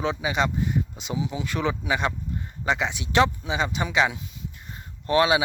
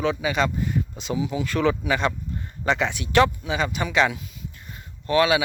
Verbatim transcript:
รสนะครับผสมผงชูรสนะครับแล้วก็สิจบนะครับทำการพอแล้วนะ